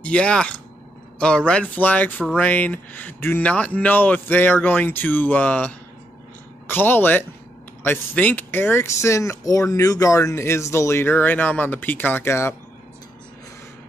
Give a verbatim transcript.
Yeah. Uh, red flag for rain. Do not know if they are going to uh, call it. I think Ericsson or Newgarden is the leader. Right now I'm on the Peacock app.